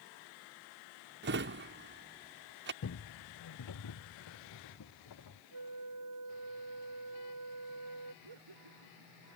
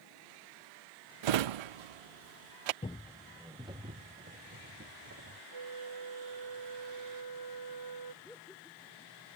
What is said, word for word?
(no speech)